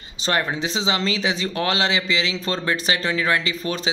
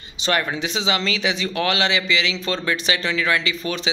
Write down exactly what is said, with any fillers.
So hi friends, this is Amit. As you all are appearing for BITSAT twenty twenty-four